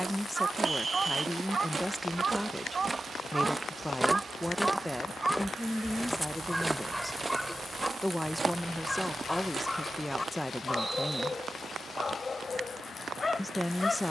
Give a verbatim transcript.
Agnes set to work tidying and dusting the cottage, made up the fire, watered the bed, and cleaned the inside of the windows. The wise woman herself always kept the outside of them clean. Standing aside,